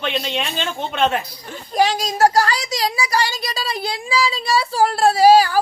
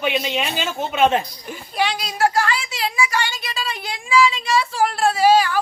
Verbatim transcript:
என்ன ஏங்கன்னு கூப்பிடாத. ஏங்க இந்த காயத்தை என்ன காயன்னு கேட்டா நான் என்னன்னு சொல்றது?